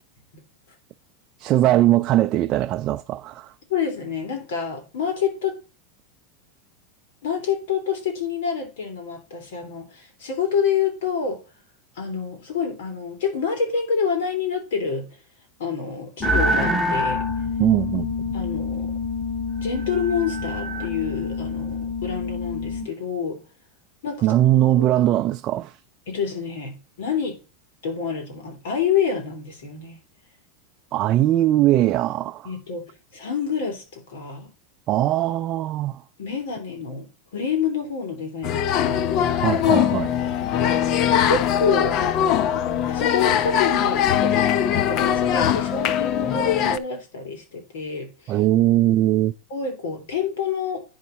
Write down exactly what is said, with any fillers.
取材も兼ねてみたいな感じなんですか？そうですね。なんか、マーケット、マーケットとして気になるっていうのもあったし、あの、仕事で言うと、あの、すごい、あの、結構マーケティングで話題になってる、あの、企業があって、うんうん。あの、ジェントルモンスターっていう、あの、ブランドなんですけど、なんかその、何のブランドなんですか？えっとですね、何って思われると思う、あのアイウェアなんですよね。アイウェア。えっと、サングラスとか、ああ。メガネのフレームの方のデザインと Itulah か、はいkekuatanmu, はいはい。kecilah あと、kekuatanmu, まあ、小学生 dengarkan の apa yang その menjadi 特 firman-Nya. に小学生のブラン Lihat. ドを出したりしてて、おー。すごいこう店舗の